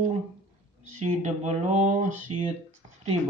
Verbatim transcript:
C double O C three